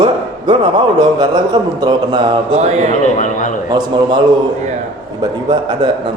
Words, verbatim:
Gue gue nggak malu dong karena gue kan belum terlalu kenal. Gua oh iya, malu, malu, malu ya. Malu semalu-malu. Iya. Tiba-tiba ada